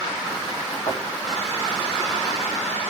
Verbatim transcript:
(no speech)